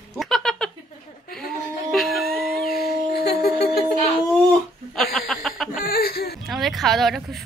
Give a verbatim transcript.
আমাদের খাওয়া দাওয়াটা খুব